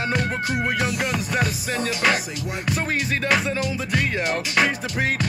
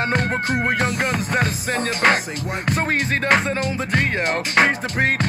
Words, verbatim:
I know a crew of young guns that'll send you back. So easy doesn't own the D L. He's the beat.